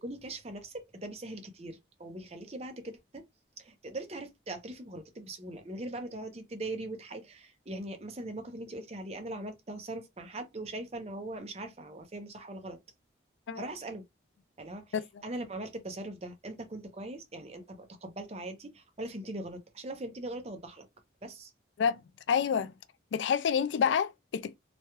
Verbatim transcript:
تكوني كاشفه نفسك ده بيسهل كتير، وبيخليكي بعد كده تقدري تعرفي تعترفي بغلطتك بسهوله، من غير بقى ما تقعدي تداري وتحي. يعني مثلا زي الموقف اللي انت قلتي عليه، انا لو عملت تصرف مع حد وشايفه ان هو مش عارفه هو فاهمه صح ولا غلط، هروح اساله اللي هو انا لما عملت التصرف ده انت كنت كويس، يعني انت تقبلته عادي ولا فهمتني غلط؟ عشان لو فهمتني غلط اوضح لك بس. بالظبط، ايوه. بتحسي ان انت بقى بت...